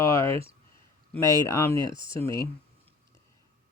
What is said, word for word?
stars made omniscience to me.